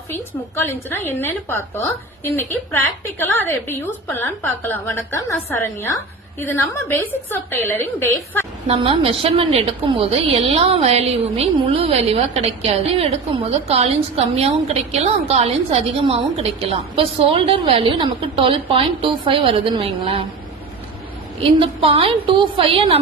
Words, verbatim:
Inch முக்கால் இன்ச்னா என்னன்னு பார்த்தோம். இன்னைக்கு பிராக்டிக்கலா அதை எப்படி யூஸ் பண்ணலாம்னு பார்க்கலாம். வணக்கம், நான் சரண்யா. இது நம்ம basics of tailoring day five. நம்ம மெஷர்மெண்ட் எடுக்கும் போது எல்லா வேல்யூவுமே முழு வேல்யூவா கிடைக்காது. எடுக்கும் போது கால் இன்ச் கம்மியாவும் கிடைக்கலாம், கால் இன்ச் அதிகமாவும் கிடைக்கலாம். இப்ப ஷோல்டர் வேல்யூ நமக்கு டுவெல் பாயிண்ட் டூ ஃபைவ் வருதுன்னு வைங்களேன். இந்த பாயிண்ட் டூ ஃபைவ் நம்ம